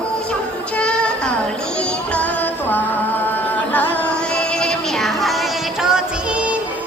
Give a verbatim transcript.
dùng chớ tờ lý lơ tòa lời nhà hai cho chín